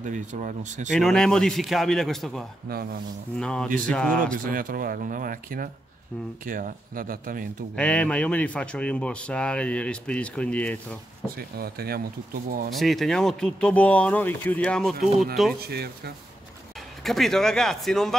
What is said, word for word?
Devi trovare un sensore. E non è modificabile questo qua? No, no, no. no. no di disastro. Sicuro bisogna trovare una macchina mm. che ha l'adattamento uguale. Eh, ma io me li faccio rimborsare, li rispedisco indietro. Sì, allora teniamo tutto buono. Sì, teniamo tutto buono, richiudiamo Facciamo tutto. Una ricerca. Capito ragazzi, non va